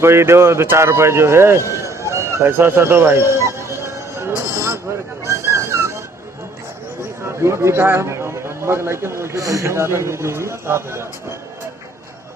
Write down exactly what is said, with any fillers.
कोई दो दो चार रुपए जो है पैसा सा दो भाई।